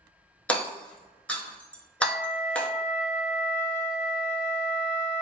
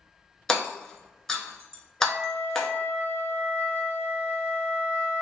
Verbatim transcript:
(no speech)